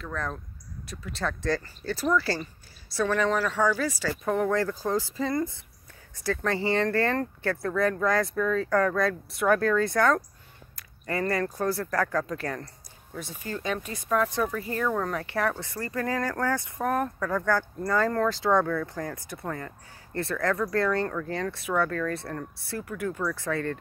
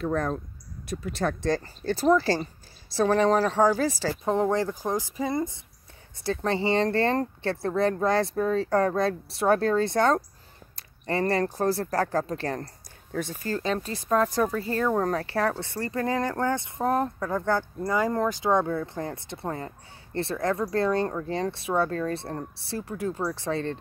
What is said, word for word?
out to protect it. It's working. So when I want to harvest, I pull away the clothespins, stick my hand in, get the red raspberry, uh, red strawberries out, and then close it back up again. There's a few empty spots over here where my cat was sleeping in it last fall, but I've got nine more strawberry plants to plant. These are ever-bearing organic strawberries, and I'm super duper excited